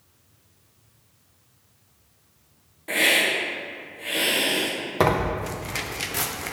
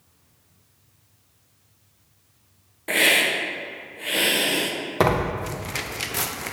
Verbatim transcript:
(no speech)